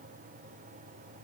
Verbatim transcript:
(no speech)